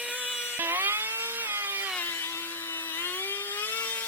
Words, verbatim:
(no speech)